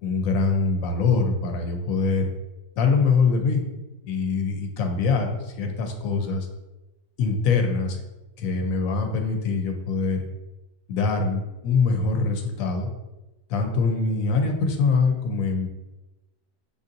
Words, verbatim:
un gran valor para yo poder dar lo mejor de mí y, y cambiar ciertas cosas internas que me van a permitir yo poder dar un mejor resultado, tanto en mi área personal como en